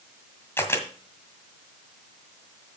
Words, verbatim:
(no speech)